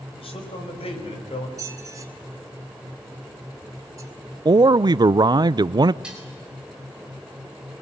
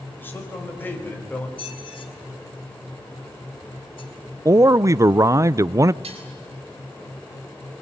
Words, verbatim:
Slipped on the pavement and fell. Or we've arrived at one of